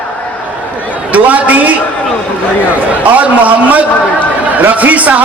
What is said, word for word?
दुआ दी और मोहम्मद रफी साहब